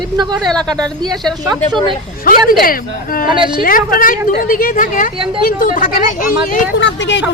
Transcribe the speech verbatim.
শিবনগর এলাকাটা দিয়ে সেটা সব সময় মানে শিবনগর দুদিকেই থাকে কিন্তু থাকে না এই কোণার থেকে